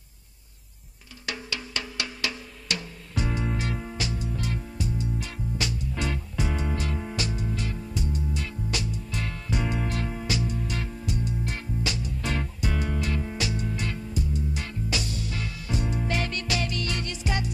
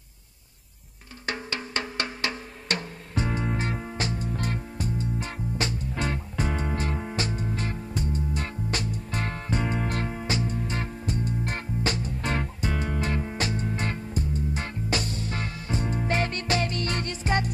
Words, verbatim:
(no speech)